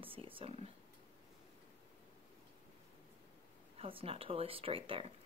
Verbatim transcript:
see some, how it's not totally straight there.